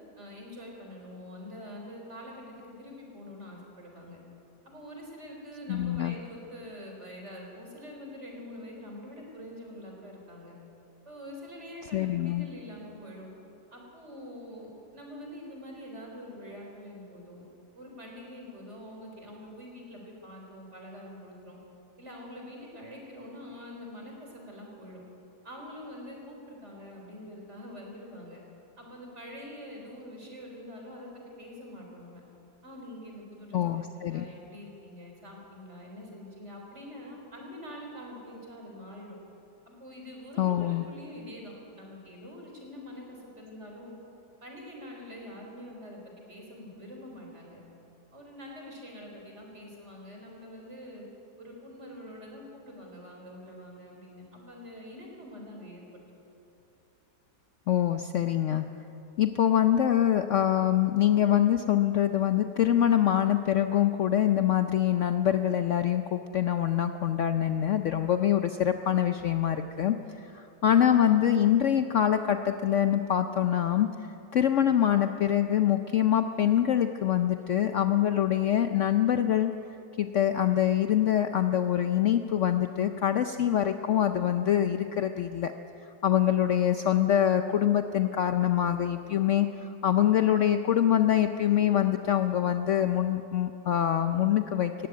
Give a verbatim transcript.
அ enjoy பண்ணணும். அந்த அந்த காலகட்டத்துக்கு திரும்பி போணும்னு ஆசைப்படுவாங்க. அப்போ ஒரு சிலருக்கு நம்ம ம். வயது ஒத்த வயதா இருக்கும். சிலர் வந்து ரெண்டு, மூணு வயது நம்மள விட குறைஞ்சவங்களா கூட இருக்காங்க. இப்போ சில நேரங்கள்ல சரிங்க. புரிதல் இல்லாம போயிடும். அப்போ நம்ம வந்து இந்த மாரி ஏதாவது ஒரு விழாக்களின் போதோ, ஒரு பண்டிகையின் போதோ அவங்க கே அவங்கள போய் வீட்ல போய் பார்த்தோம், பலகாரம் குடுக்குறோம். இல்ல அவங்கள வீட்டுக்கு அழைக்கிறோம்னா, அந்த மனக்கசப்பெல்லாம் போயிடும். அவங்களும் வந்து கூப்ட்டுருக்காங்க அப்படிங்கிறதுக்காக வந்துருவாங்க. அப்ப அந்த பழைய ஏதோ ஒரு விஷயம் இருந்தாலும் அத பத்தி பேச மாட்டாங்க. "ஆ நீங்க இந்த புது ஓ! ட்ரெஸ் எடுத்தீங்களா? சரி. எப்படி இருக்கீங்க? சாப்பிட்டீங்களா? என்ன செஞ்சீங்க?" அப்படின்னு அந்த நாளுக்கான பேச்சா அது மாறிடும். அப்போ இது ஓ! உறவுகளுக்குள்ளேயும் இதேதான். நமக்கு ஏதோ ஒரு சின்ன மனக்கசப்பு இருந்தாலும், பண்டிகை நாள்ல யாருமே வந்து அத பத்தி பேச விரும்ப மாட்டாங்க. ஒரு நல்ல விஷயங்கள பத்தி தான் பேசுவாங்க. நம்மள வந்து ஒரு புன்முறுவலோட தான் கூப்பிடுவாங்க. "வாங்க, உள்ள வாங்க" அப்படின்னு. அப்ப அந்த இணக்கம் வந்து அங்க ஏற்படும். ஓ! சரிங்க. இப்போ வந்து அ நீங்க வந்து சொல்றது வந்து திருமணம் ஆன பிறகும் கூட இந்த மாதிரி என் நண்பர்கள் எல்லாரையும் கூப்பிட்டு நான் ஒண்ணா கொண்டாடினேன்னு. அது ரொம்பவே ஒரு சிறப்பான விஷயமா இருக்கு. ஆனா வந்து இன்றைய காலகட்டத்துலன்னு பார்த்தோம்னா, திருமணம் ஆன பிறகு முக்கியமா பெண்களுக்கு வந்துட்டு அவங்களுடைய நண்பர்கள் கிட்ட அந்த இருந்த அந்த ஒரு இணைப்பு வந்துட்டு கடைசி வரைக்கும் அது வந்து இருக்கிறது இல்ல. அவங்களுடைய சொந்த குடும்பத்தின் காரணமாக எப்பயுமே அவங்களுடைய குடும்பம் தான் எப்பயுமே வந்துட்டு அவங்க வந்து முன் ம் ஆ முன்னுக்கு வைக்க